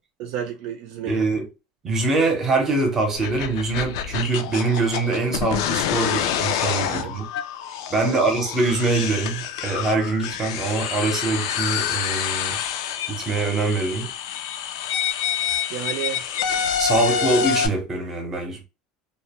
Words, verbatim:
Özellikle yüzmeye. Ee, Yüzmeye herkese tavsiye ederim. Yüzme çünkü benim gözümde en sağlıklı spordur insanın vücudunda. Ben de ara sıra yüzmeye giderim. Ee, her gün gitmem ama ara sıra gitmeyi, e, gitmeye önem veririm. Yani Sağlıklı olduğu için yapıyorum yani ben yüzme.